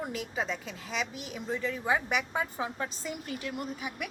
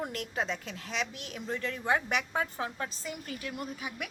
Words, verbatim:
নেকটা দেখেন heavy embroidery work, back part front part same প্রিন্টের মধ্যে থাকবে।